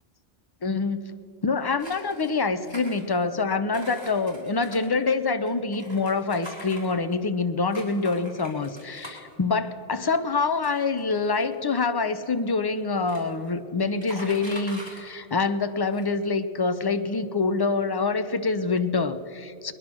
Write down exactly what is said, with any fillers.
Mhm. No, I'm not a very ice cream eater, so I'm not that. Uh, you know, general days I don't eat more of ice cream or anything, in not even during summers. But somehow I like to have ice cream during uh, when it is raining and the climate is like uh, slightly colder, or if it is winter. So